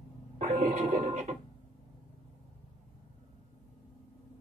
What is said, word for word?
Creative energy.